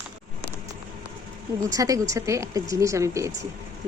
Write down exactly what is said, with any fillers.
গুছাতে গুছাতে একটা জিনিস আমি পেয়েছি।